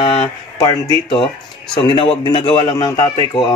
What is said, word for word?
farm dito. So ginawag ginagawa lang ng tatay ko